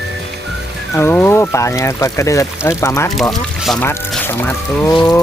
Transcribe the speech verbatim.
โอ้ปลาเนี่ยปลากระเดิดเอ้ยปลามัดบ่ปลามัดปลามัดโอ้